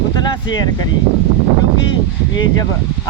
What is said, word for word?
उतना शेयर करिए, क्योंकि ये जब